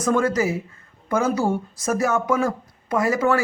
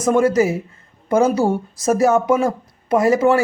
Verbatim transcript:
समोर येते, परंतु सध्या आपण पाहिल्याप्रमाणे